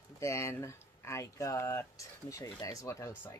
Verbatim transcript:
Then I got, let me show you guys what else I